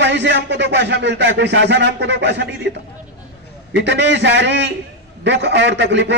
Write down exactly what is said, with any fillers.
कहीं से हमको दो पैसा मिलता है, कोई शासन हमको दो पैसा नहीं देता। इतनी सारी दुख और तकलीफों